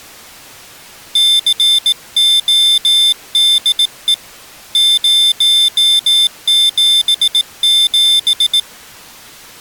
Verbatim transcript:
(no speech)